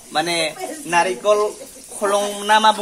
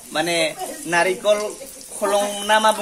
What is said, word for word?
माने नारिकल खलंना मा